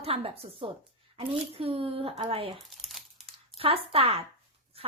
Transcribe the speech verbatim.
ทานแบบสดๆอันนี้คืออะไรอะคัสตาร์ด